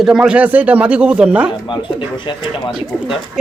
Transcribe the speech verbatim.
এটা মালসায় আছে, এটা মাদি কবুতর না? মালসাতে বসে আছে, এটা মাদি কবুতর।